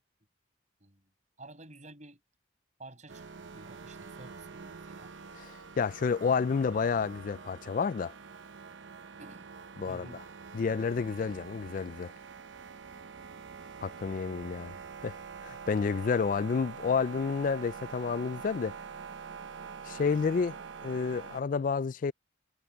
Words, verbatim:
Hmm. Arada güzel bir parça çıkıyor. İşte Surface gibi mesela. Ya şöyle, o albümde bayağı güzel parça var da bu Hı hı. arada. Diğerleri de güzel canım. Güzel güzel. Hakkını yemeyeyim yani. Bence güzel o albüm. O albümün neredeyse tamamı güzel de şeyleri, e, arada bazı şey